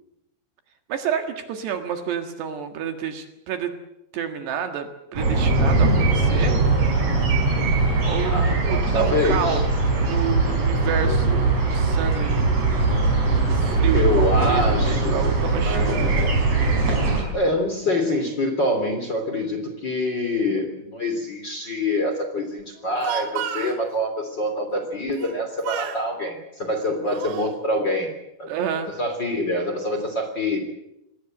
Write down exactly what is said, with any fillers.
Mas será que, tipo assim, algumas coisas estão predete- predeterminadas, predestinadas a acontecer? Ou, ou tudo é um Talvez. caos no universo insano e frio Eu ao mesmo tempo? É acho. algo tão machista. É, eu não sei se espiritualmente eu acredito que não existe essa coisinha de pai, você matou uma pessoa tal da vida, né? Você vai matar alguém. Você vai ser, vai ser morto por alguém. Aham. Vai ser sua filha, essa pessoa vai ser sua filha.